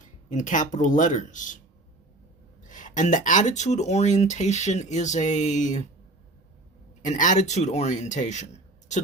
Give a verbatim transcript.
in capital letters. And the attitude orientation is a an attitude orientation.